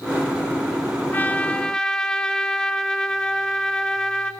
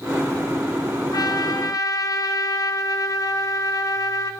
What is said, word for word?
(no speech)